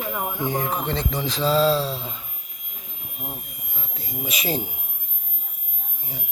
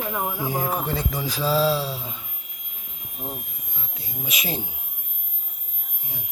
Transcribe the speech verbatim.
i-connect doon sa ating machine. Yan.